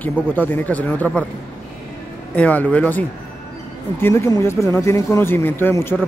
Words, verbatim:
aquí en Bogotá, tiene que hacer en otra parte. Evalúelo así. Entiendo que muchas personas tienen conocimiento de muchos